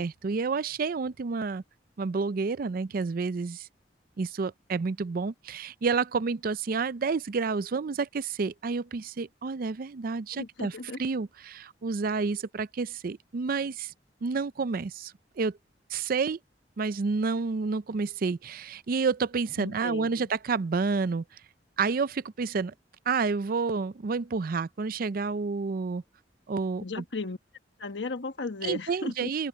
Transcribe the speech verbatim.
Certo. E eu achei ontem uma uma blogueira, né, que às vezes isso é muito bom, e ela comentou assim: "Ah, dez graus, vamos aquecer". Aí eu pensei: "Olha, é verdade, já que tá frio, usar isso para aquecer". Mas não começo. Eu sei, mas não não comecei. E aí eu tô pensando: "Ah, o ano já Entendo. tá acabando". Aí eu fico pensando: "Ah, eu vou vou empurrar, quando chegar o o Dia o" primeiro de janeiro eu vou fazer. Entende aí?